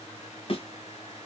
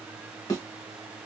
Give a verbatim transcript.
(no speech)